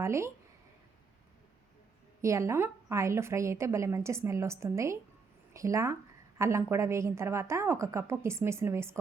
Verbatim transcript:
కావాలి. ఈ అల్లం ఆయిల్లో ఫ్రై అయితే భలే మంచి స్మెల్ వస్తుంది. ఇలా అల్లం కూడా వేగిన తర్వాత ఒక కప్పు కిస్మిస్ని వేసుకోవాలి.